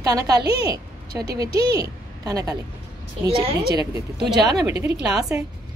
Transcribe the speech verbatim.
कनकाली छोटी बेटी कनकाली नीचे नीचे रख देती। तू जा ना बेटी, तेरी क्लास है।